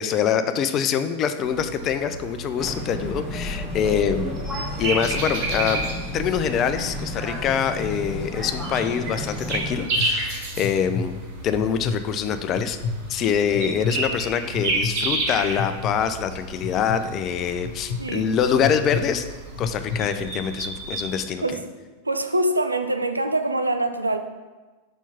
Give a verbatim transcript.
Estoy a, la, a tu disposición las preguntas que tengas, con mucho gusto te ayudo. Eh, y además, bueno, a términos generales, Costa Rica eh, es un país bastante tranquilo. Eh, tenemos muchos recursos naturales. Si eres una persona que disfruta la paz, la tranquilidad, eh, los lugares verdes, Costa Rica definitivamente es un, es un destino que,